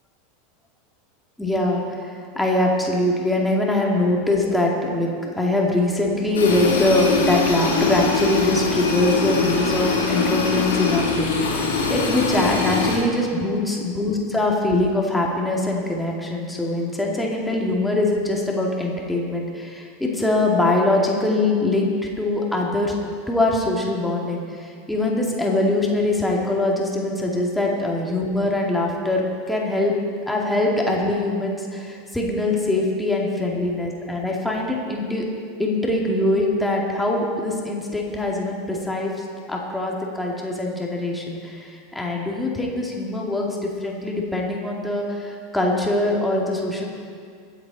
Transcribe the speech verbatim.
Yeah, I absolutely, and even I have noticed that, like, I have recently read the that laughter actually just triggers the release of endorphins in our brain, like which a- naturally just boosts boosts our feeling of happiness and connection. So, in sense, I can tell humor isn't just about entertainment; it's a biological linked to other to our social bonding. Even this evolutionary psychologist even suggests that uh, humor and laughter can help have helped early humans signal safety and friendliness. And I find it inti- intriguing that how this instinct has even persisted across the cultures and generation. And do you think this humor works differently depending on the culture or the social?